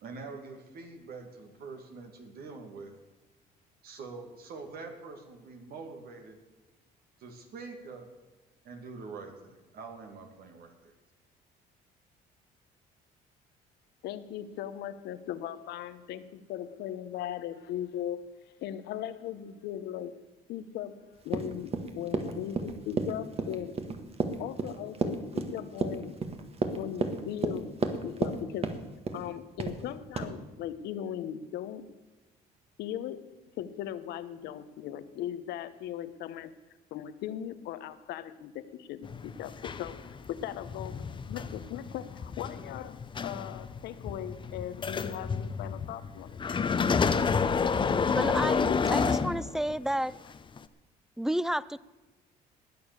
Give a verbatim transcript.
and that'll give feedback to the person that you're dealing with. So, so that person will be motivated to speak up and do the right thing. I'll land my plane right there. Thank you so much, Mister Von Baum. Thank you for the plane ride as usual. And I like what you did, like, speak up when, when you need to speak up, but also also speak up when, when you feel to speak up. Because, um, and sometimes, like, even when you don't feel it, consider why you don't feel it. Is that feeling coming from within you or outside of you that you shouldn't speak up? So with that, I'll go, Mister Smith, what are your uh, takeaways as you have any final thoughts? Well, I, I just want to say that we have to